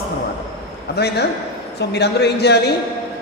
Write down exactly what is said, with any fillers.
అర్థమైందా? సో మీరందరూ ఏం చేయాలి?